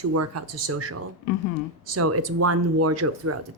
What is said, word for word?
to work out to social. Mm-hmm. So it's one wardrobe throughout the